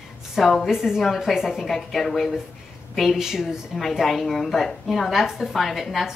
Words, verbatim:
So this is the only place I think I could get away with baby shoes in my dining room, but you know, that's the fun of it, and that's